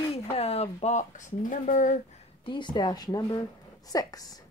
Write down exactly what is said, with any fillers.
we have box number, D-stash number six.